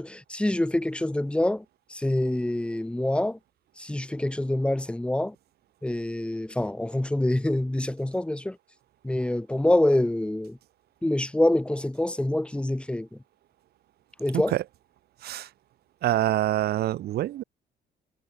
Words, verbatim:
si je fais quelque chose de bien, c'est moi. Si je fais quelque chose de mal, c'est moi. Et enfin, en fonction des, des circonstances, bien sûr. Mais euh, pour moi, ouais, euh, tous mes choix, mes conséquences, c'est moi qui les ai créés, quoi. Et Ok. toi? Euh, ouais,